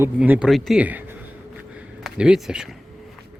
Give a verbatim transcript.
Тут не пройти. Дивіться що.